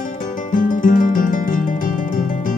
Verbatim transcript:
(no speech)